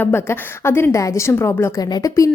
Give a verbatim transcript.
ടബൊക്കെ അതിന് digestion problem ഒക്കെ ഉണ്ടായിട്ട് പിന്നെ